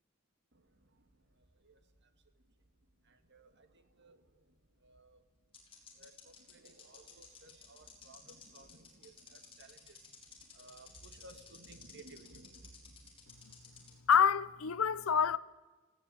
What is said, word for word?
Uh, yes, absolutely. And uh, I think uh, uh, responsibilities also stress our problem solving skills as challenges, uh, push us to think creativity. And even solve